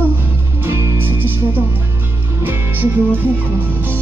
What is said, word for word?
甚至是流动的，是如我天空。